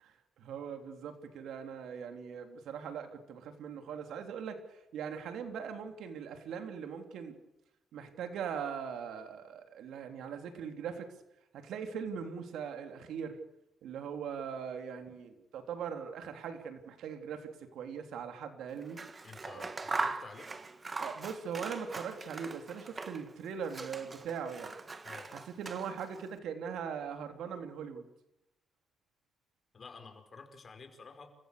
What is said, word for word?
هو بالضبط كده، أنا يعني بصراحة لأ، كنت باخاف منّه خالص. عايز أقول لك يعني حاليًا بقى ممكن الأفلام اللي ممكن محتاجة ل يعني على ذكر الgraphics هتلاقي فيلم موسى الأخير، اللي هو يعني تعتبر آخر حاجة كانت محتاجة graphics كويسة على حد علمي. أنت اتفرّجت عليه؟ آه، بُص هو أنا ما اتفرّجتش عليه، بس أنا شُفت الtrailer بتاعه يعني، آه. حسّيت إن هو حاجة كده كإنّها هربانة من هوليوود. لأ، أنا ما اتفرّجتش عليه بصراحة.